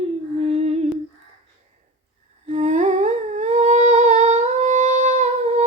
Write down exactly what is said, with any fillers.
(no speech)